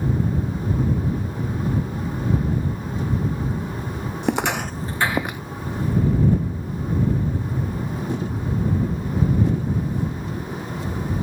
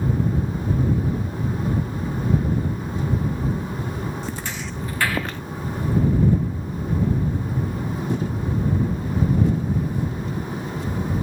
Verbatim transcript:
(no speech)